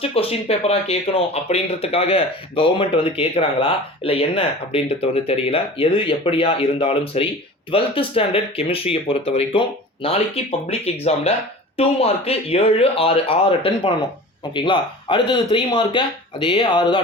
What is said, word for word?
Question பேப்பரா கேட்கணும் அப்படின்றதுக்காக government வந்து கேட்குறாங்களா இல்லை என்ன அப்படின்றது வந்து தெரியல. எது எப்படியா இருந்தாலும் சரி, டுவெல்த் ஸ்டாண்டர்ட் கெமிஸ்ட்ரியை பொறுத்த வரைக்கும் நாளைக்கு பப்ளிக் எக்ஸாம்ல டூ மார்க்கு ஏழு ஆறு ஆறு அட்டன் பண்ணணும். ஓகேங்களா? அடுத்தது த்ரீ மார்க்கு அதே ஆறு தான்